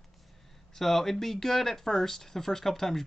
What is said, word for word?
So it'd be good at first, the first couple times you